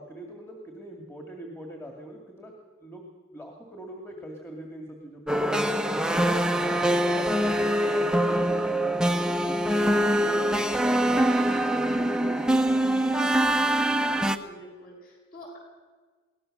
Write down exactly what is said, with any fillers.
करें तो मतलब कितने इम्पोर्टेंट इम्पोर्टेंट आते हैं, मतलब कितना लोग लाखों करोड़ों रुपए खर्च कर देते हैं इन सब चीज़ों पे। बिल्कुल, तो